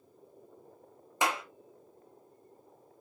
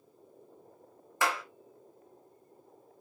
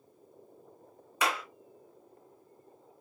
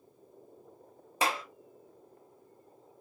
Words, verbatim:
(no speech)